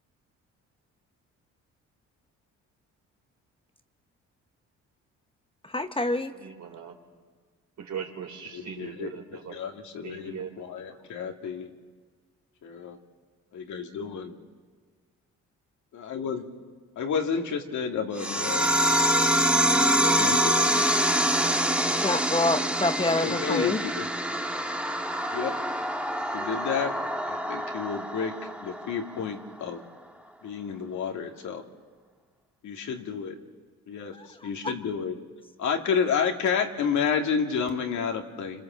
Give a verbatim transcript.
Hi, Tyreek. I was I was interested about the Drop, well, drop you out of the plane. Yep, if you did that, I think you will break the fear point of being in the water itself. You should do it. Yes, you should do it. I couldn't. I can't imagine jumping out of plane.